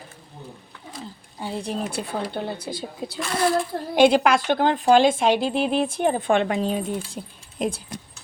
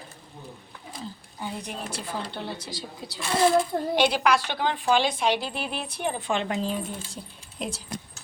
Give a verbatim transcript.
আর এই যে নিচে ফল টল আছে সব কিছু। এই যে পাঁচ রকমের ফলের সাইডে দিয়ে দিয়েছি আর ফল বানিয়েও দিয়েছি। এই যে